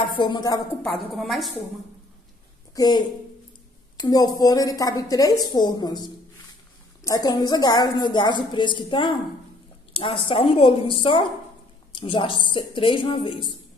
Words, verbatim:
A forma estava ocupada, vou comprar mais forma. Porque o meu forno, ele cabe três formas. Aí economiza gás, né? Gás de preço que tá, assar um bolinho só, já três de uma vez.